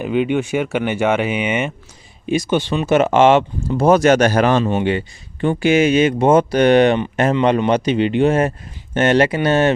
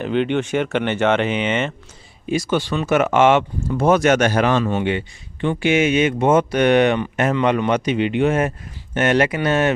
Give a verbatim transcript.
Video share करने जा रहे हैं, इसको सुनकर आप बहुत ज़्यादा हैरान होंगे, क्योंकि ये एक बहुत अहम मालूमाती वीडियो है। लेकिन